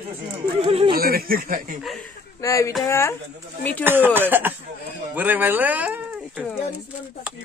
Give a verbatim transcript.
Nah, bidang mitur. Boleh malah.